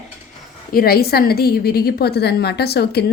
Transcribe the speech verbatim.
ఈ రైస్ అన్నది విరిగిపోతుంది అనమాట. సో కింద